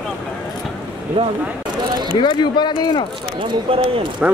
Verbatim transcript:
दिवा जी ऊपर आ जाइए ना, मैम ऊपर आइए ना।